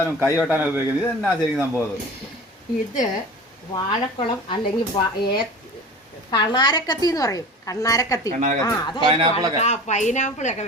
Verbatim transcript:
കൈവട്ടാൻ ഉപയോഗിക്കുന്നത്. ഇത് എന്നാ ശരിക്കും സംഭവം? ഇത് വാഴക്കുളം അല്ലെങ്കിൽ കണ്ണാരക്കത്തി എന്ന് പറയും. കണ്ണാരക്കത്തി, പൈനാപ്പിൾ ഒക്കെ